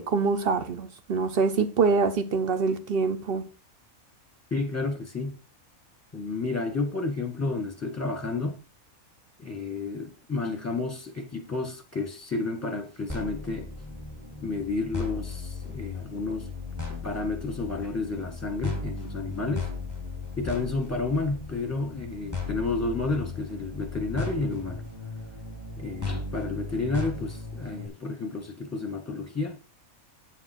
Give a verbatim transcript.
cómo usarlos. No sé si puedas, si tengas el tiempo. Sí, claro que sí. Mira, yo por ejemplo, donde estoy trabajando, eh, manejamos equipos que sirven para precisamente medir los, eh, algunos parámetros o valores de la sangre en los animales y también son para humanos, pero eh, tenemos dos modelos, que es el veterinario y el humano. Eh, para el veterinario, pues, eh, por ejemplo, los equipos de hematología